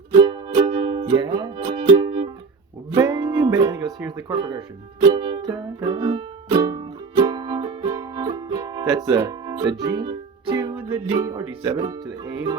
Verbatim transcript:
Yeah. Well, baby. And he goes, here's the chord progression. That's uh, the G to the D or D seven to the A minor.